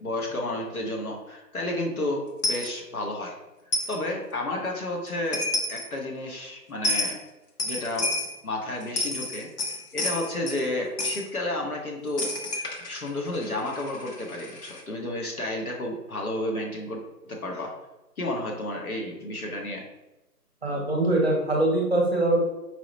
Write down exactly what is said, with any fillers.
বয়স্ক মানুষদের জন্য, তাইলে কিন্তু বেশ ভালো হয়। তবে আমার কাছে হচ্ছে একটা জিনিস মানে যেটা মাথায় বেশি ঢোকে, এটা হচ্ছে যে শীতকালে আমরা কিন্তু সুন্দর, সুন্দর জামাকাপড় পরতে পারি বুঝছো? তুমি তোমার স্টাইলটা খুব ভালোভাবে মেইনটেইন করতে পারবা। কি মনে হয় তোমার এই বিষয়টা নিয়ে? আহ বন্ধু, এটা ভালো দিক আছে, ধরো